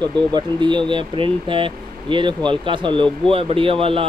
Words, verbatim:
तो दो बटन दिए हुए हैं, प्रिंट है, ये देखो हल्का सा लोगो है बढ़िया वाला।